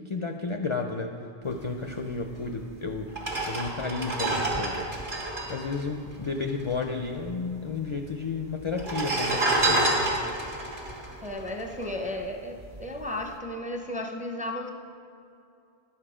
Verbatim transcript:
que dá aquele agrado, né? Pô, eu tenho um cachorrinho, eu cuido, eu tenho um carinho. Às vezes o bebê reborn ali é um jeito de uma terapia. É, mas assim, é, é, eu acho também, mas assim, eu acho bizarro